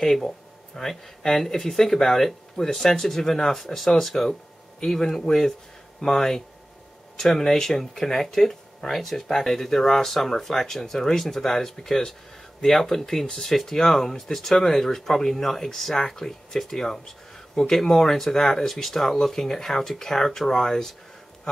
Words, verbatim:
cable. All right? And if you think about it, with a sensitive enough oscilloscope, even with my termination connected, right, so it's backdated, there are some reflections. The reason for that is because the output impedance is fifty ohms. This terminator is probably not exactly fifty ohms. We'll get more into that as we start looking at how to characterize